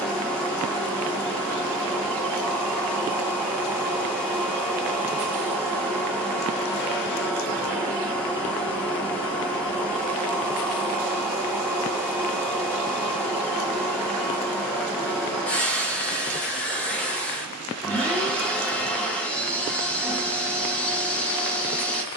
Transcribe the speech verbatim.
(no speech)